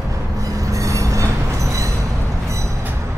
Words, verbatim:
(no speech)